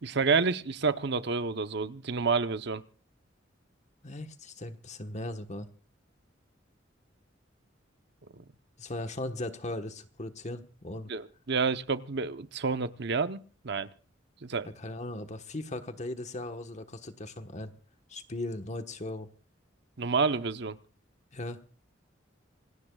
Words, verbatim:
Ich sage ehrlich, ich sag hundert Euro oder so, die normale Version. Echt? Ich denke ein bisschen mehr sogar. Das war ja schon sehr teuer, das zu produzieren. Und Ja, ja, ich glaube zweihundert Milliarden? Nein. Ich ja, sag- keine Ahnung, aber FIFA kommt ja jedes Jahr raus, oder kostet ja schon ein Spiel neunzig Euro. Normale Version. Ja,